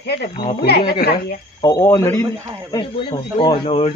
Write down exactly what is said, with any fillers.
thế là muốn này cái này. Ồ ồ nó đi. Ồ nó